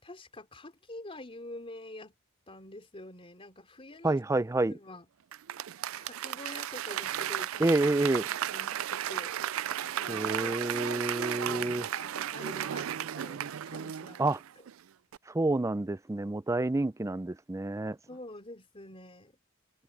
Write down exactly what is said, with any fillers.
確か牡蠣が有名やったんですよね。なんか冬のシはいはいはい。ーズンは、かき小屋とかですごいええええええ。たくさんしてて、へはい、え。有名です。あ、そうなんですね。もう大人気なんですね。そうですね。